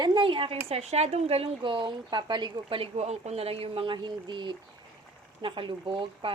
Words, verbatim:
Yan na yung aking sarsyadong galunggong. Papaligo-paliguan ko na lang yung mga hindi nakalubog.